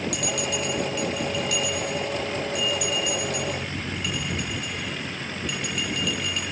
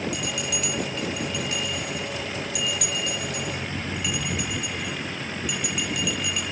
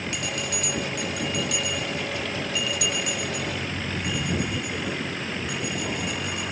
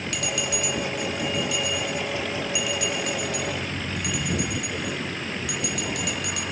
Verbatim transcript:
(no speech)